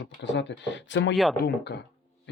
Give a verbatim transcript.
Показати. Це моя думка.